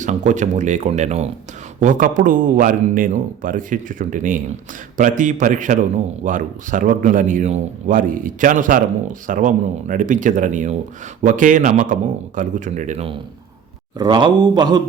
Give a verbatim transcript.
సంకోచము లేకుండెను. ఒకప్పుడు వారిని నేను పరీక్షించుచుంటిని. ప్రతి పరీక్షలోనూ వారు సర్వజ్ఞులనియు వారి ఇచ్ఛానుసారము సర్వమును నడిపించెదరనియు ఒకే నమ్మకము కలుగుచుండెను. రావు బహు